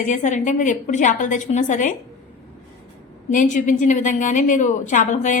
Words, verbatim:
చేశారంటే మీరు ఎప్పుడు చేపలు తెచ్చుకున్నా సరే నేను చూపించిన విధంగానే మీరు చేపల ఫ్రై